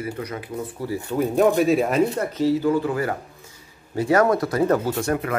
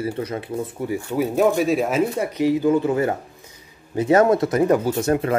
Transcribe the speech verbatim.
Dentro c'è anche uno scudetto, quindi andiamo a vedere Anita che idolo troverà. Vediamo, intanto Anita butta sempre la